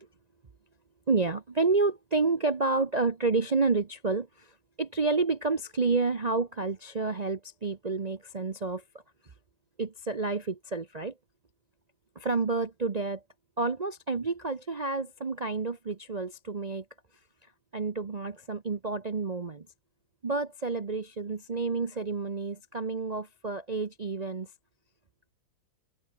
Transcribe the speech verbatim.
Yeah, when you think about a tradition and ritual, it really becomes clear how culture helps people make sense of its life itself, right? From birth to death, almost every culture has some kind of rituals to make and to mark some important moments. Birth celebrations, naming ceremonies, coming of uh, age events,